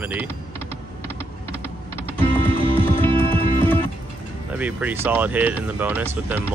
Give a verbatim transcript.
That'd be a pretty solid hit in the bonus with them